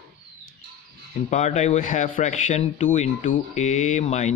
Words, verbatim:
In part I will have fraction two into a minus